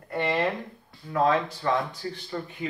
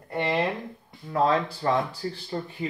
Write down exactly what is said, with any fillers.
en neunundzwanzigstel